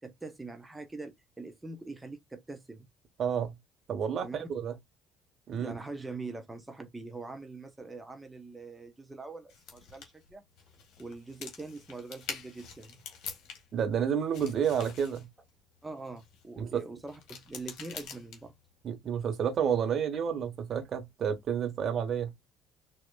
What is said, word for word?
تبتسم، يعني حاجه كده الافيه ممكن يخليك تبتسم. اه، طب والله تمام. حلو ده. يعني امم. حاجه جميله، فانصحك بيه. هو عامل مثلا عامل الجزء الاول اسمه اشغال شقه، والجزء الثاني اسمه اشغال شقه جدا. ده ده نازل منه جزئين على كده؟ اه اه و- مسلسل. وصراحه الاثنين اجمل من بعض. دي مسلسلات رمضانية دي ولا مسلسلات كانت بتنزل في أيام عادية؟